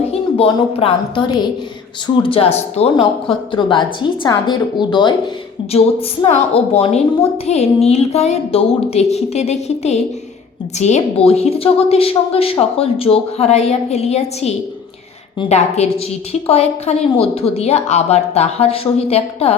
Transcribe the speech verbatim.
হীন বনপ্রান্তরে সূর্যাস্ত, নক্ষত্রবাজি, চাঁদের উদয়, জ্যোৎস্না ও বনের মধ্যে নীলগায়ের দৌড় দেখিতে দেখিতে যে বহির্জগতের সঙ্গে সকল যোগ হারাইয়া ফেলিয়াছি, ডাকের চিঠি কয়েকখানির মধ্য দিয়া আবার তাহার সহিত একটা